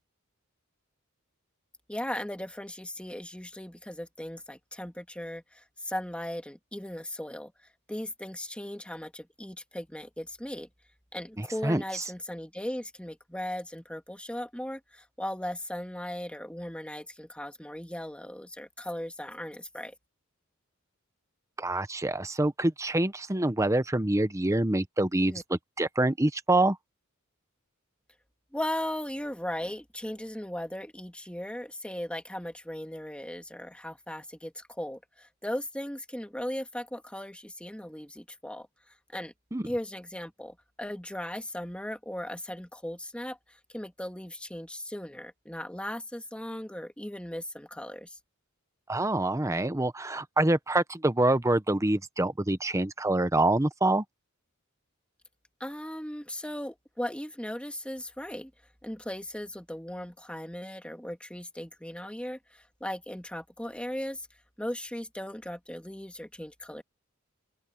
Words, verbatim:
Yeah, and the difference you see is usually because of things like temperature, sunlight, and even the soil. These things change how much of each pigment gets made. And Makes cooler nights sense. and sunny days can make reds and purples show up more, while less sunlight or warmer nights can cause more yellows or colors that aren't as bright. Gotcha. So, could changes in the weather from year to year make the leaves look different each fall? Well, you're right. Changes in weather each year, say like how much rain there is or how fast it gets cold, those things can really affect what colors you see in the leaves each fall. And Hmm. here's an example. A dry summer or a sudden cold snap can make the leaves change sooner, not last as long, or even miss some colors. Oh, all right. Well, are there parts of the world where the leaves don't really change color at all in the fall? Um, so what you've noticed is right. In places with a warm climate or where trees stay green all year, like in tropical areas, most trees don't drop their leaves or change color.